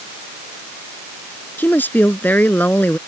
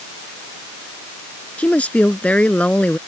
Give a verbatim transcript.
He must feel very lonely.